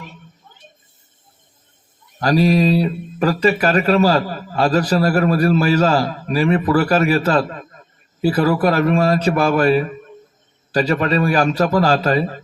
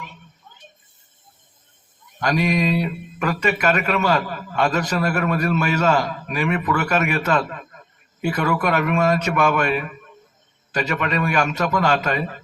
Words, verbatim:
आणि प्रत्येक कार्यक्रमात आदर्श नगर मधील महिला नेहमी पुढाकार घेतात ही खरोखर अभिमानाची बाब आहे. त्याच्या पाठीमागे आमचा पण हात आहे.